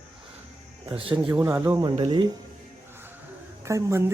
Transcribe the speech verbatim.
दर्शन घेऊन आलो मंडळी. काय मंदिर